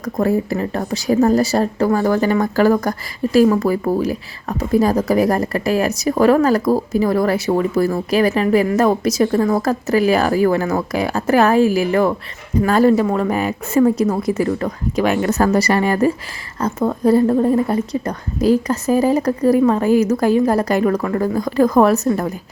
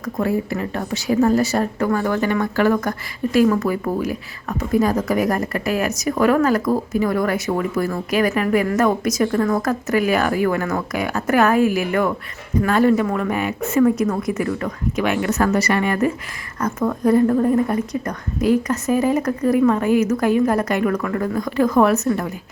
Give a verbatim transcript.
ഒക്കെ കുറേ ഇട്ടിന് കേട്ടോ. പക്ഷേ നല്ല ഷർട്ടും അതുപോലെ തന്നെ മക്കളതൊക്കെ ഇട്ട് കഴിയുമ്പോൾ പോയി പോകില്ലേ. അപ്പോൾ പിന്നെ അതൊക്കെ വേഗം അലക്കട്ടെ വിചാരിച്ച് ഓരോ നിലക്കും പിന്നെ ഓരോ പ്രാവശ്യം ഓടിപ്പോയി നോക്കിയേ. ഇവർ രണ്ടും എന്താ ഒപ്പിച്ച് വെക്കുന്നത് നോക്കുക, അത്രയല്ലേ അറിയൂ എന്നെ നോക്കുക, അത്ര ആയില്ലല്ലോ. എന്നാലും എൻ്റെ മോള് മാക്സിമം എനിക്ക് നോക്കി തരും കേട്ടോ. എനിക്ക് ഭയങ്കര സന്തോഷമാണ് അത്. അപ്പോൾ ഇവർ രണ്ടും കൂടെ ഇങ്ങനെ കളിക്കും കേട്ടോ. ഈ കസേരയിലൊക്കെ കയറി മറയും. ഇത് കയ്യും കാലൊക്കെ അതിൻ്റെ ഉള്ളിൽ കൊണ്ടിടുന്ന ഒരു ഹോൾസ് ഉണ്ടാവില്ലേ,